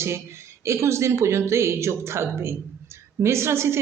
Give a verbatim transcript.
একুশ দিন পর্যন্ত এই যোগ থাকবে। মেষ রাশিতে